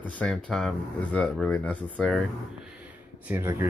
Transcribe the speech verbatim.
at the same time, is that really necessary? Seems like you're